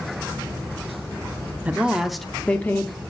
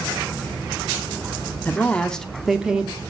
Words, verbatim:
At last, they paid